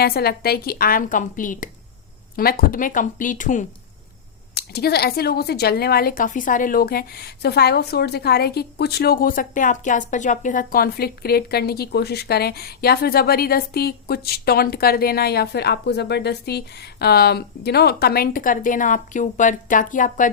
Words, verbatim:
ऐसा लगता है कि आई एम कंप्लीट, मैं खुद में कंप्लीट हूँ, ठीक है। सो ऐसे लोगों से जलने वाले काफी सारे लोग हैं। सो फाइव ऑफ सोर्ड्स दिखा रहे हैं कि कुछ लोग हो सकते हैं आपके आसपास जो आपके साथ कॉन्फ्लिक्ट क्रिएट करने की कोशिश करें, या फिर जबरदस्ती कुछ टॉन्ट कर देना, या फिर आपको जबरदस्ती यू नो कमेंट कर देना आपके ऊपर, ताकि आपका